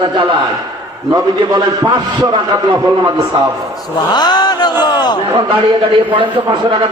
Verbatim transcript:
চালান নবীজি বলেন পাঁচশো রাকাত নফল নামাজের সওয়াব। সুবহানাল্লাহ। এখন দাঁড়িয়ে দাঁড়িয়ে পড়েন তো পাঁচশো রাকাত